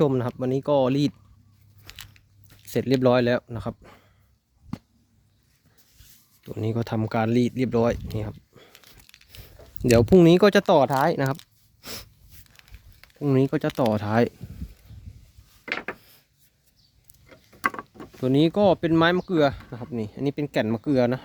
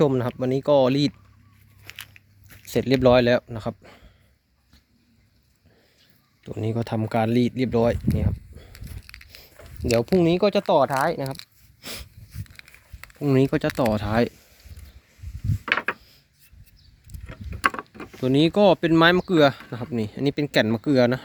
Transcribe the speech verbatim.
ชมนะครับวันนี้ก็รีดเสร็จเรียบร้อยแล้วนะครับตัวนี้ก็ทำการรีดเรียบร้อยนี่ครับเดี๋ยวพรุ่งนี้ก็จะต่อท้ายนะครับพรุ่งนี้ก็จะต่อท้ายตัวนี้ก็เป็นไม้มะเกลือนะครับนี่อันนี้เป็นแก่นมะเกลือนะ